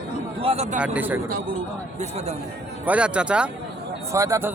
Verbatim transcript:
আট দেড়শো করে কয় দাঁত চাচা? ছয় দাঁত।